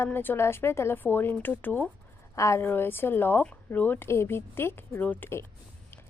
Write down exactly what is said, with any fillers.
সামনে চলে আসবে, তাহলে ফোর ইন্টু টু আর রয়েছে লগ রুট এ ভিত্তিক রুট এ।